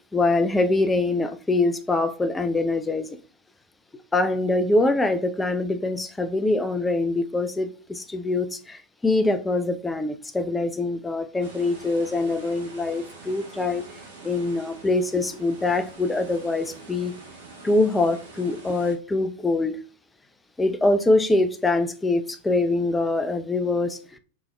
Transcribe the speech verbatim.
while heavy rain feels powerful and energizing. And uh, you're right, the climate depends heavily on rain because it distributes heat across the planet, stabilizing uh, temperatures and allowing life to thrive in uh, places would- that would otherwise be too hot to, or too cold. It also shapes landscapes, craving uh, rivers,